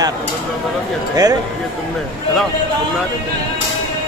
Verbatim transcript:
आप फिर ये तुमने चलो